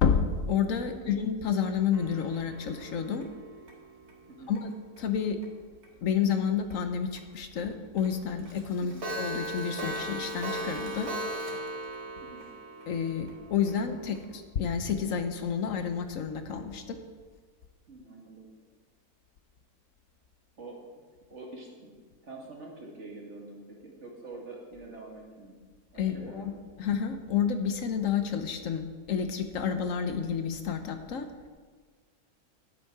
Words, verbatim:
Orada ürün pazarlama müdürü olarak çalışıyordum. Ama tabii benim zamanımda pandemi çıkmıştı. O yüzden ekonomik olduğu için bir sürü kişi işten çıkarıldı. Ee, o yüzden tek yani sekiz ayın sonunda ayrılmak zorunda kalmıştım. O o işten sonra mı Türkiye'ye geri döndün peki? Yoksa orada yine devam ettin mi? Ee, o, orada bir sene daha çalıştım. Elektrikli arabalarla ilgili bir startupta.